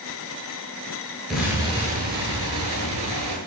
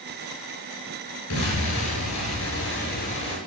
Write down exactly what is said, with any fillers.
(no speech)